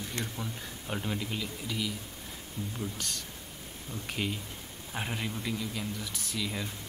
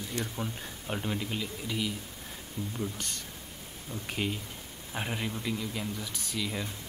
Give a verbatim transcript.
earphone automatically reboots. Okay, after rebooting you can just see here